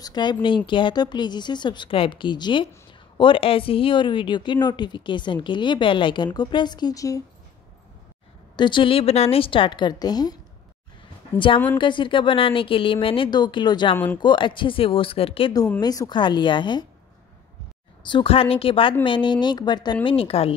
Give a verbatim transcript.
Subscribe नहीं किया है तो प्लीज़ इसे सब्सक्राइब कीजिए और ऐसी ही और वीडियो की नोटिफिकेशन के लिए बेल आइकन को प्रेस कीजिए। तो चलिए बनाने स्टार्ट करते हैं। जामुन का सिरका बनाने के लिए मैंने दो किलो जामुन को अच्छे से वॉश करके धूप में सुखा लिया है। सुखाने के बाद मैंने इन्हें एक बर्तन में निकाल लिया।